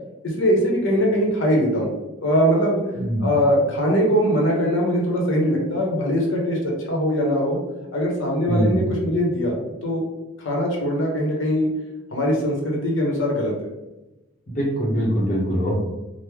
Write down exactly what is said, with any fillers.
इसलिए इसे भी कहीं न कहीं खा ही लेता हूँ। अ, मतलब अ, खाने को मना करना मुझे थोड़ा सही नहीं लगता, भले उसका टेस्ट अच्छा हो या ना हो, अगर सामने वाले ने कुछ मुझे दिया, तो खाना छोड़ना कहीं न कहीं हमारी संस्कृति के अनुसार गलत है। बिल्कुल, बिल्कुल, बिल्कुल। और